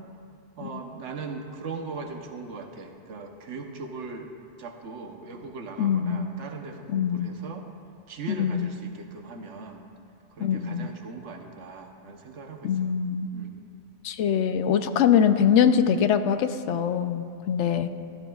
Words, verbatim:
어, 나는 그런 거가 좀 좋은 것 같아. 그러니까 교육 쪽을 자꾸 외국을 나가거나 다른 데서 공부를 해서 기회를 가질 수 있게끔 하면 그런 게 가장 좋은 거 아닌가라는 생각을 하고 있어. 음. 그치. 오죽하면은 백년지 대계라고 하겠어. 근데